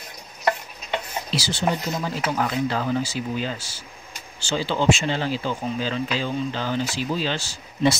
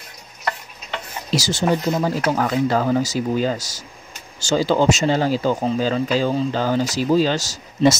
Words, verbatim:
Isusunod ko naman itong aking dahon ng sibuyas. So ito optional lang ito kung meron kayong dahon ng sibuyas na